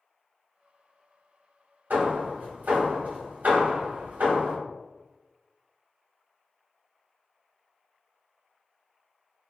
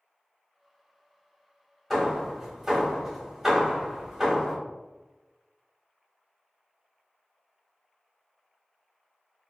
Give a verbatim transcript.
(no speech)